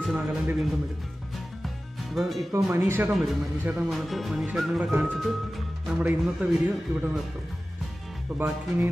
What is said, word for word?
നാഗാലാൻഡ് വീണ്ടും വരും. അപ്പോൾ ഇപ്പോൾ മനീഷേട്ടൻ വരും. മനീഷേട്ടൻ വന്നിട്ട് മനീഷേട്ടനും കൂടെ കാണിച്ചിട്ട് നമ്മുടെ ഇന്നത്തെ വീഡിയോ ഇവിടെ നിർത്തും. അപ്പോൾ ബാക്കി ഇനി